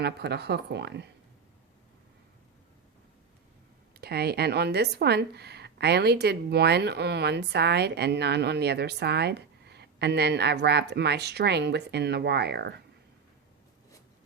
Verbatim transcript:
I'm going to put a hook on. Okay, and on this one, I only did one on one side and none on the other side. And then I wrapped my string within the wire.